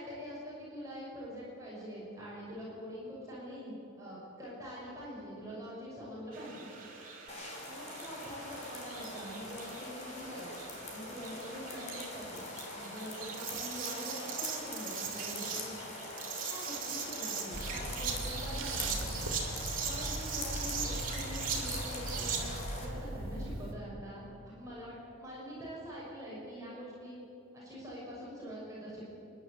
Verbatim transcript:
त्यासाठी असतं की तुला एक प्रोजेक्ट पाहिजे आणि तुला कोडिंग खूप चांगली अ, करता आलं पाहिजे. तुला लॉजिक समजलं पाहिजे. आणि मग तो अभ्यास करताना कसा आणि प्रोजेक्ट तुम्ही करा आणि प्रोजेक्ट सक्सेस करा. म्हणजे आपण दिवाळीला कसं बनवलं त्याच्यामध्ये त्या गोष्टी शिकायच्या. त्या प्रोजेक्टला बनवायच्या. पण मुलांनी एक्सपिरियन्स घेऊन गोष्टीला कसं सगळ्यांना शिकवता आता मला वाट मला मी तर असं ऐकलंय की या गोष्टी अशी सगळीपासून सुरुवात करतात शिकण्याची.